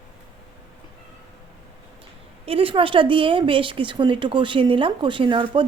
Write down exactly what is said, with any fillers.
ইলিশ মাছটা দিয়ে বেশ কিছুক্ষণ একটু কষিয়ে নিলাম। কষিয়ে নেওয়ার পর